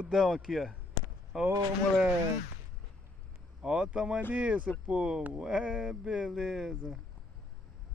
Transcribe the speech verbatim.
Aqui, ó. Ô, moleque. Olha o tamanho disso, povo. É, beleza.